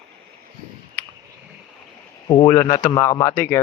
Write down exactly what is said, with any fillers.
Uulan na ito mga kamati, kaya